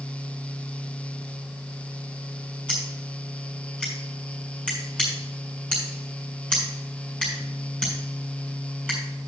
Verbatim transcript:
(no speech)